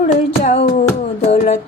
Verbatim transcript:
उड़ जाओ दौलत